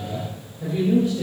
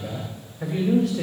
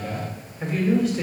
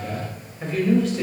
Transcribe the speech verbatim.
Have you noticed